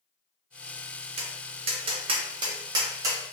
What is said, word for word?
(no speech)